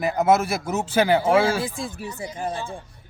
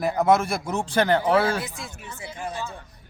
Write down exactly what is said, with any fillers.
ને અમારું જે ગ્રુપ છે ને ઓલ